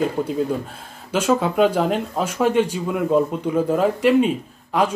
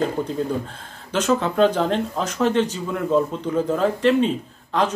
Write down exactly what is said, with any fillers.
প্রতিবেদন। দর্শক, আপনারা জানেন অসহায়দের জীবনের গল্প তুলে ধরায়, তেমনি